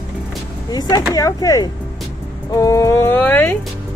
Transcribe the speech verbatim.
Isso aqui é o quê? Oi!